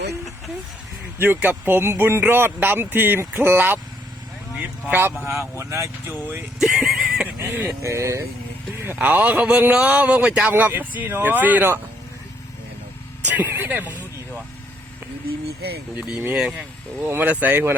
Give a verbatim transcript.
อยู่กับผมบุญรอดดำทีมครับนี่พามาหาหัวหน้าจุ้ยเอาเขาเบิ้งเนาะเบิ้งประจำครับเอฟซีเนาะเอฟซีเนาะที่ได้มองดูดีเถอะอยู่ดีมีแห้งอยู่ดีมีแห้งโอ้ไม่ได้ใส่หัว